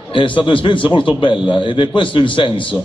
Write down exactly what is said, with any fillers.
È stata un'esperienza molto bella ed è questo il senso.